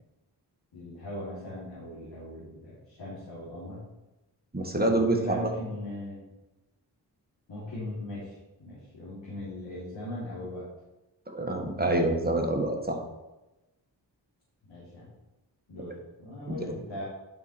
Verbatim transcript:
الهواء مثلا او ال- او الشمس او القمر. بس لا، دول بيتحركوا. ممكن ممكن ماشي ماشي ممكن ال- الزمن او الوقت. آه، ايوه الزمن او الوقت، صح. ماشي يا عم. دورك. آه، ماشي ده انت.